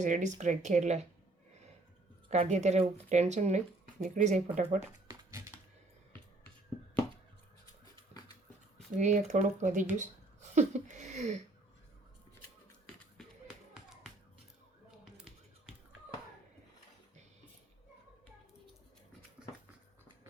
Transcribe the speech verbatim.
Ladies break છે એટલે કાઢીએ ત્યારે એવું ટેન્શન નહીં, નીકળી જાય ફટાફટ. એ એક થોડુંક વધી ગયું.